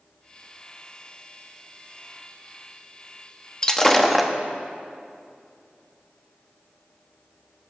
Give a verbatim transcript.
(no speech)